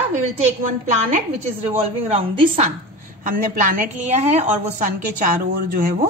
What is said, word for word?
we will take one planet which is revolving around the sun. हमने planet लिया है और वो sun के चारों ओर जो है वो